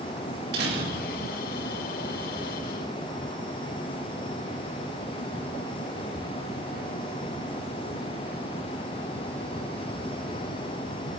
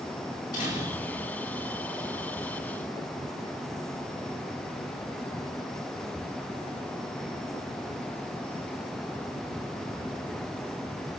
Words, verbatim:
(no speech)